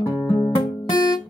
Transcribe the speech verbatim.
(no speech)